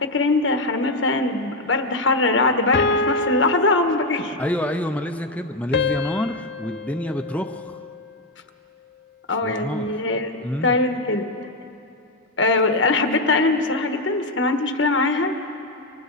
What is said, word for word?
فاكر انت حرامية في تايلاند؟ برد حر رعد برد في نفس اللحظة هم بجد. ايوه ايوه ماليزيا كده، ماليزيا نار والدنيا بترخ اه نار. يعني هي امم تايلاند كده. آه، انا حبيت تايلاند بصراحة جدا، بس كان عندي مشكلة معاها